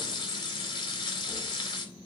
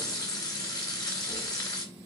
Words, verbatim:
(no speech)